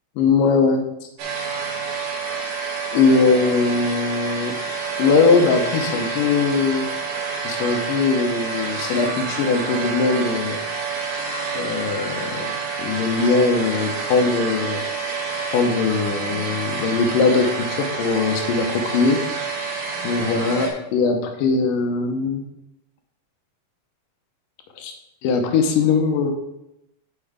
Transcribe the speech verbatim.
Ouais, ouais. Et euh, ouais, ouais, bah après, c'est un peu, ils sont un peu, euh, c'est la culture un peu de même. Euh, ils aiment bien euh, prendre, euh, prendre euh, bah, les plats d'autres cultures pour euh, se les approprier. Donc voilà. Et après, euh, et après sinon.